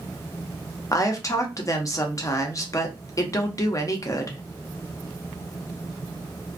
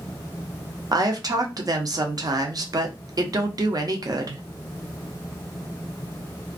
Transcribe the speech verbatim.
I have talked to them sometimes, but it don't do any good.